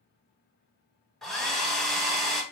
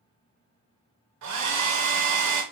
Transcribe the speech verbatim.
(no speech)